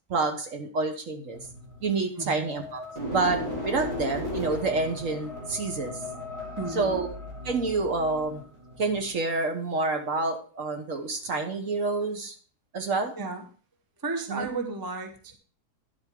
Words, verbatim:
plugs, and oil changes. You need tiny amounts, but without them, you know, the engine seizes. Mm-hmm. So, can you um can you share more about on those tiny heroes as well? Yeah. First, I Mm-hmm. would like